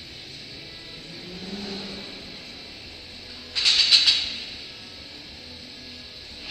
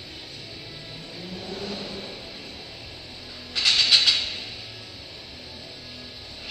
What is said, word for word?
(no speech)